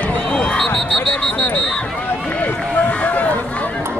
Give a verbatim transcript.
Right on his head.